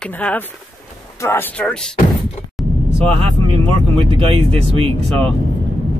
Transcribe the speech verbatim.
can have, bastards. So I haven't been working with the guys this week, so